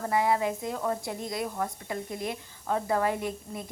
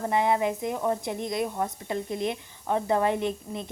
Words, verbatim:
बनाया वैसे और चली गई हॉस्पिटल के लिए और दवाई लेने के